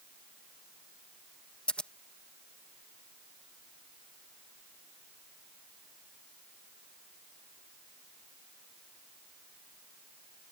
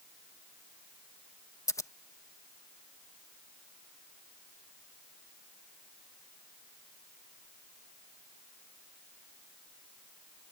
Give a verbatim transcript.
(no speech)